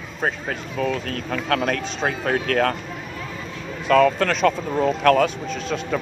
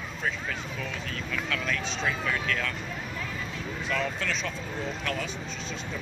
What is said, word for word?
fresh vegetables, and you can come and eat street food here. So I'll finish off at the Royal Palace, which is just a